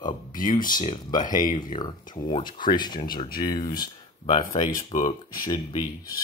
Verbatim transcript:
abusive behavior towards Christians or Jews by Facebook should be